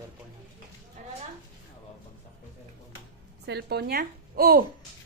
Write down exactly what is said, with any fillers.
Cellphone niya? Ano lang? Cellphone niya? Oh!